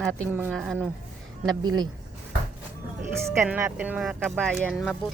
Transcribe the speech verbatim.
ating mga ano nabili. I-scan natin mga kabayan. Mabuti